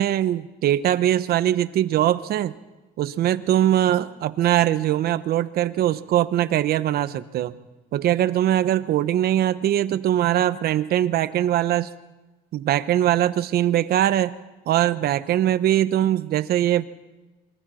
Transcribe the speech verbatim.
Database वाली जितनी jobs हैं उसमें तुम अपना रिज्यूमे अपलोड करके उसको अपना करियर बना सकते हो। क्योंकि अगर तुम्हें अगर कोडिंग नहीं आती है तो तुम्हारा फ्रंट एंड बैक एंड वाला बैक एंड वाला तो सीन बेकार है, और बैक एंड में भी तुम जैसे ये